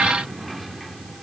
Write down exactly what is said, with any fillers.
(no speech)